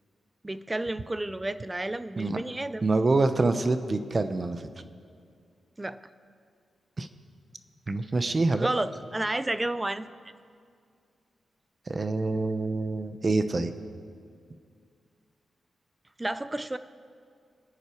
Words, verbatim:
بيتكلم كل لغات العالم ومش ما بني آدم. ما جوجل ترانسليت بيتكلم على فكرة. لا متمشيها بقى. غلط، انا عايزه اجابه معينه. آه... ايه طيب؟ لا فكر شويه.